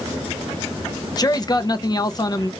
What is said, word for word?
Jerry's got nothing else on him